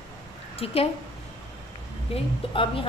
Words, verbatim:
ठीक है। ओके, तो अब यहाँ